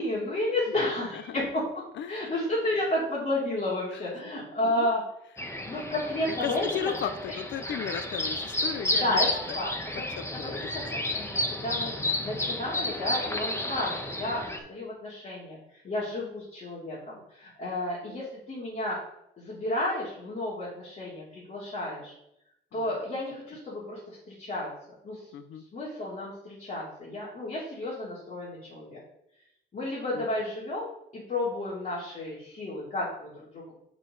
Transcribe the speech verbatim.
Ну, я не знаю. Ну, что ты меня так подловила вообще? А, ну, Я конкретно эти констатирую факт. Это ты ты мне рассказываешь историю, я Да, это просто так факт. Это подчеркиваю это сейчас. отношения, когда мы начинали, да, и я знала, что я состою в отношениях, я живу с человеком. Э, и если ты меня забираешь в новые отношения, приглашаешь, то Ага. я не хочу с тобой просто встречаться. Ну, с Мгм. смысл нам встречаться? Я, ну, я серьезно настроенный человек. Мы либо М. давай живем и пробуем наши силы, как мы друг другу